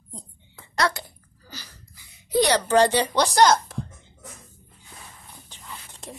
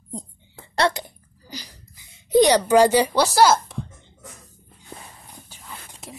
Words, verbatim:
Okay. Here, brother. What's up?